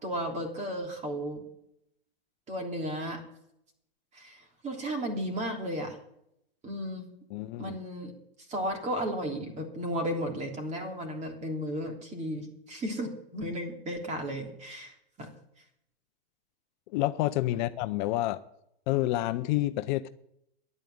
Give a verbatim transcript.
ตัวเบอร์เกอร์เขาตัวเนื้อรสชาติมันดีมากเลยอ่ะอืมอืมมันซอสก็อร่อยแบบนัวไปหมดเลยจำได้ว่าวันนั้นแบบเป็นมื้อแบบที่ดีที่สุดมื้อหนึ่งในอเมริกาเลยค่ะแล้วพอจะมีแนะนำไหมว่าเออร้านที่ประเทศ